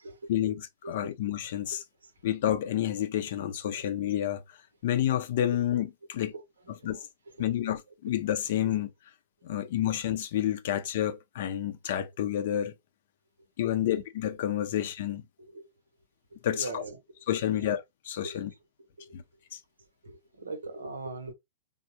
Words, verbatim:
feelings or emotions without any hesitation on social media. Many of them, like of this, many of with the same uh, emotions will catch up and chat together. Even they build the conversation. That's how Yeah, social media, social media. Nowadays. like uh,